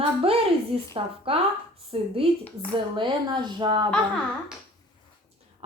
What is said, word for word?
На березі ставка сидить зелена жаба. Ага.